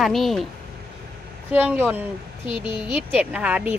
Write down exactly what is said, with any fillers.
นี่เครื่องยนต์ ที ดี ยี่สิบเจ็ดนะคะดี